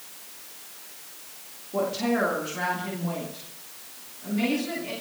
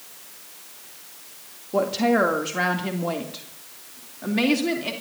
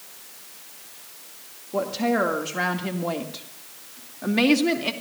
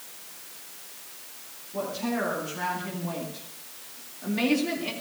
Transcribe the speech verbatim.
What terrors round him wait. Amazement